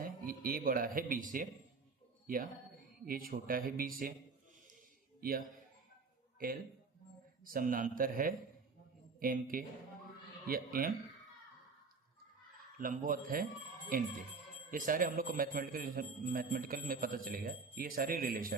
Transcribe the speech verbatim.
ए बड़ा है बी से या ए छोटा है बी से या एल समानांतर है एम के या एम लंबवत है एन के। ये सारे हम लोग को मैथमेटिकल मैथमेटिकल में पता चलेगा, ये सारे रिलेशन